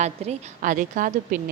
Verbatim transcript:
రాత్రి అది కాదు పిన్ని,